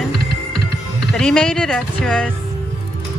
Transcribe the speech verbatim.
But he made it up to us.